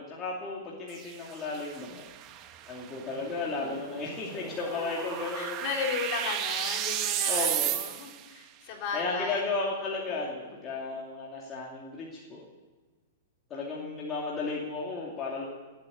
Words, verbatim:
Tsaka po 'pag tinitingnan ko lalo yung baka, ano po talaga, lalo na nanginginig yung kamay ko, gano'n. Nalilila ka na, hindi mo na. Oo. Sa bagay. Kaya ginagawa ko talaga, pagka mga nasa aming bridge po, talagang nagmamadali po ako para